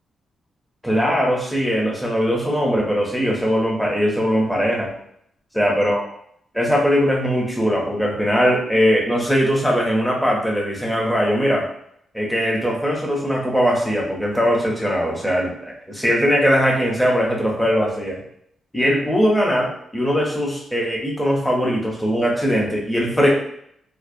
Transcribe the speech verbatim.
Claro, sí, eh, se me olvidó su nombre, pero sí, ellos se vuelven, pa- ellos se vuelven pareja. O sea, pero esa película es muy chula, porque al final, eh, no sé si tú sabes, en una parte le dicen al Rayo, mira, eh, que el trofeo solo es una copa vacía, porque él estaba obsesionado. O sea, él- si él tenía que dejar a quien sea por ese trofeo lo hacía. Y él pudo ganar, y uno de sus eh, íconos favoritos tuvo un accidente, y él fre